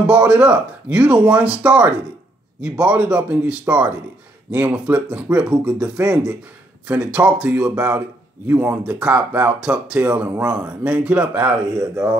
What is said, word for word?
bought it up. You the one started it. You bought it up and you started it. Then when Flip the Script, who could defend it, finna talk to you about it, you wanted to cop out, tuck tail, and run. Man, get up out of here, dog.